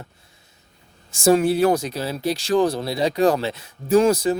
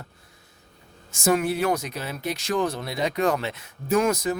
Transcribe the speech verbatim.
cent millions, c'est quand même quelque chose, on est d'accord, mais dans ce